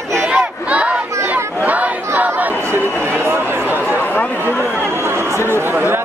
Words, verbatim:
Abi geliyor.